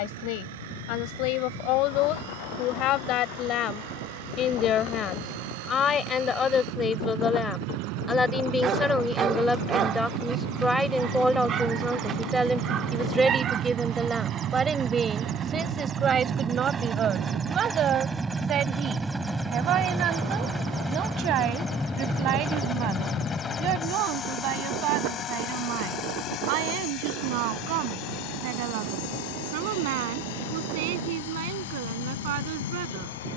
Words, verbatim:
I slave, as a slave of all those who have that lamp in their hands. I and the other slaves of the lamp. Aladdin, being suddenly enveloped in darkness, cried and called out to his uncle to tell him he was ready to give him the lamp, but in vain, since his cries could not be heard. "Mother," said he, "have I an uncle?" "No, child," replied his mother. "You have no uncle by your father's side or mine." "I am just now come," said Aladdin, "from a man who says he is my uncle and my father's brother."